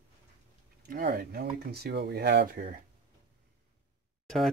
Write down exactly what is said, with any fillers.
Alright, now we can see what we have here.